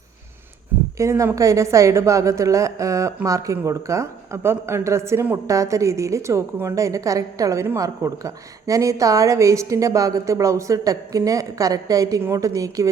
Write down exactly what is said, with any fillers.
ഇനി നമുക്ക് അതിൻ്റെ സൈഡ് ഭാഗത്തുള്ള മാർക്കിങ് കൊടുക്കാം. അപ്പം ഡ്രസ്സിന് മുട്ടാത്ത രീതിയിൽ ചോക്ക് കൊണ്ട് അതിൻ്റെ കറക്റ്റ് അളവിന് മാർക്ക് കൊടുക്കുക. ഞാൻ ഈ താഴെ വേസ്റ്റിൻ്റെ ഭാഗത്ത് ബ്ലൗസ് ടക്കിനെ കറക്റ്റായിട്ട് ഇങ്ങോട്ട് നീക്കി